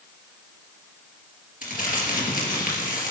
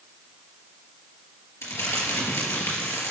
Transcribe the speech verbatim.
(no speech)